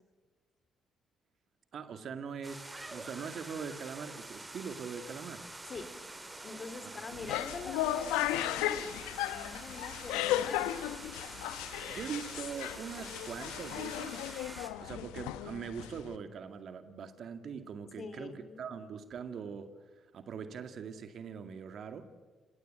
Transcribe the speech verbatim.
Ah, o sea, no es, o sea, no es el juego del calamar, es el estilo juego del calamar. Sí, entonces estaba mirándolo. Yo he visto unas cuantas, o sea, porque me gustó el juego del calamar la- bastante y como que creo que Sí, estaban buscando aprovecharse de ese género medio raro